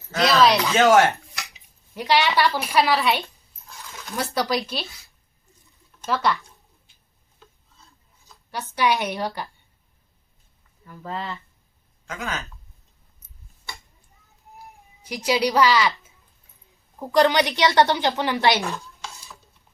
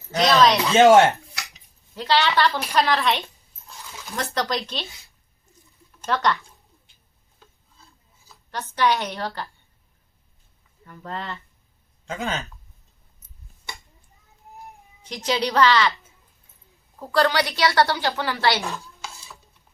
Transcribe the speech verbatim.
जेवायला जेवाय हे काय आता आपण खाणार आहे मस्त पैकी हो का कस काय आहे हो का बा खिचडी भात कुकर मध्ये केलता तुमच्या पूनम ताईने